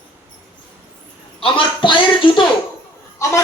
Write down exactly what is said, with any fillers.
আমার পায়ের জুতো